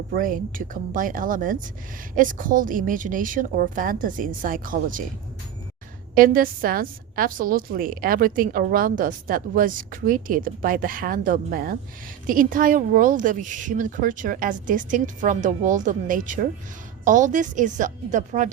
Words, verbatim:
brain to combine elements is called imagination or fantasy in psychology. In this sense, absolutely everything around us that was created by the hand of man, the entire world of human culture as distinct from the world of nature, all this is the product